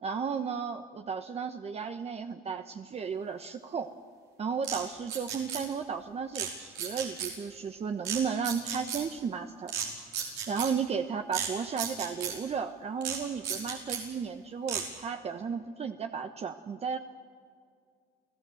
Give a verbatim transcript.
然后呢，我导师当时的压力应该也很大，情绪也有点失控。然后我导师就后面，但是我导师当时也提了一句，就是说能不能让他先去 master， 然后你给他把博士还是给他留着，然后如果你觉得 master 一年之后他表现的不错，你再把他转，你再